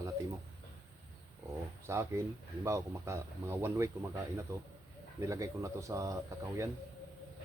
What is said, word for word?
nati mo. O sa akin, halimbawa kung maka, mga one week kung makain na to, nilagay ko na to sa kakahuyan.